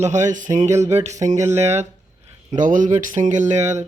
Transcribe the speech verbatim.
হয় single bed single layer, double bed single layer,